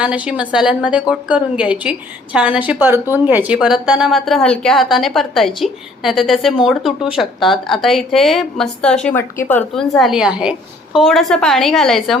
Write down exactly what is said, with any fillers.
छान अशी मसाल्यांमध्ये कोट करून घ्यायची, छान अशी परतून घ्यायची। परतताना मात्र हलक्या हाताने परतायची, नाहीतर त्याचे मोड तुटू शकतात। आता इथे मस्त अशी मटकी परतून झाली आहे। थोडंसं पाणी घालायचं